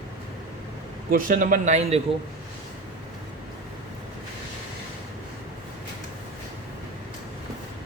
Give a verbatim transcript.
question number nine देखो,